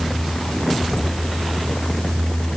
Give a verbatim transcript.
(no speech)